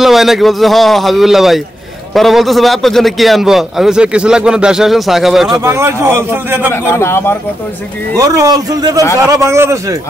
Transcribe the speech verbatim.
ভাই নাকি বলতেছে হ্যাঁ হ্যাঁ হাবিবুল্লাহ ভাই। পরে বলতেছে ভাই আপনার জন্য কি আনবো? আমি বলছি কিছু লাগবে না, দেশে আসেন চা খাবো একসাথে। আমার কথা হচ্ছে কি গরু হোলসেল দিয়ে দাম সারা বাংলাদেশে।